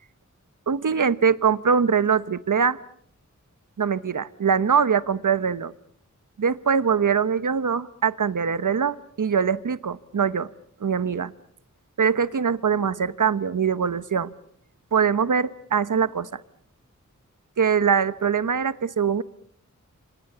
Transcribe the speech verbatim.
Un cliente compró un reloj triple A. No, mentira, la novia compró el reloj. Después volvieron ellos dos a cambiar el reloj y yo le explico, no yo, mi amiga. Pero es que aquí no podemos hacer cambio ni devolución. Podemos ver, ah, esa es la cosa, que la- el problema era que según